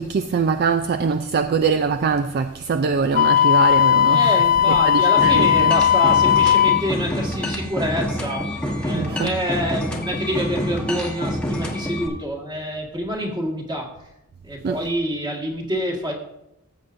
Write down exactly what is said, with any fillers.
chi sta in vacanza e non si sa godere la vacanza, chissà dove vogliamo arrivare o no. Eh, infatti, alla fine basta semplicemente mettersi in sicurezza, non è, non è che devi avere vergogna se ti metti seduto, è prima l'incolumità e poi al limite fai